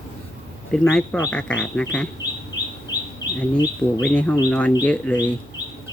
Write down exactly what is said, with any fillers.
เป็นไม้ฟอกอากาศนะคะอันนี้ปลูกไว้ในห้องนอนเยอะเลย